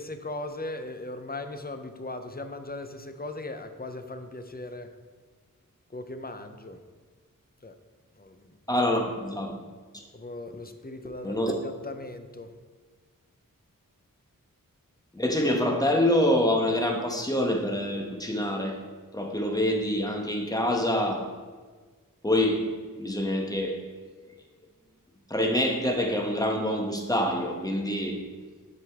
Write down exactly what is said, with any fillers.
stesse cose e ormai mi sono abituato sia a mangiare le stesse cose che a quasi a farmi piacere quello che mangio. Cioè, allora, no. Proprio lo spirito d'adattamento. Invece mio fratello ha una gran passione per cucinare, proprio lo vedi anche in casa, poi bisogna anche premettere che è un gran buon gustaio, quindi